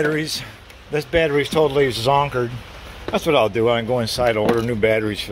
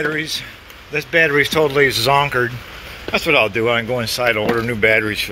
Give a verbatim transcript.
Batteries. This battery's totally zonkered. That's what I'll do. I'll go inside, I'll order new batteries for